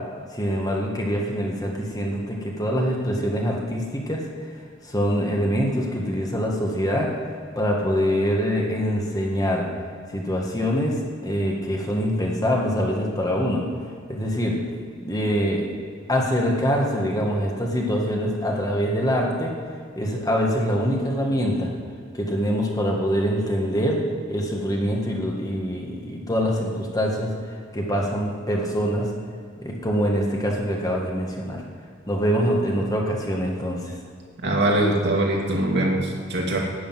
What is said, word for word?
Sin embargo, quería finalizar diciéndote que todas las expresiones artísticas son elementos que utiliza la sociedad para poder eh, enseñar situaciones eh, que son impensables a veces para uno. Es decir, eh, acercarse, digamos, a estas situaciones a través del arte es a veces la única herramienta que tenemos para poder entender el sufrimiento y, y, y todas las circunstancias que pasan personas, eh, como en este caso que acabas de mencionar. Nos vemos en otra ocasión entonces. Ah, vale, Gustavo, listo, nos vemos. Chao, chao.